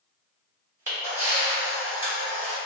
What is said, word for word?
(no speech)